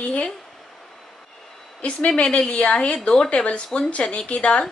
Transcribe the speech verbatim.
है। इसमें मैंने लिया है दो टेबलस्पून चने की दाल,